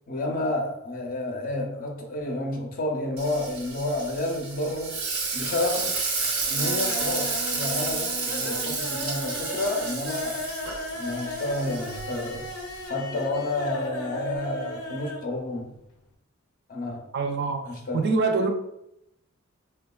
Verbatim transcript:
وياما آه، آه، أط- آه، اطفال، يعني اللي هو اللي هو عيال اتضرروا بسبب ان هي خلاص، يعني انا بس بحط في دماغي الفكره ان انا انا هشتغل يعني هشتغل، حتى لو انا معايا فلوس طول انا الله. هشتغل. وتيجي بقى تقول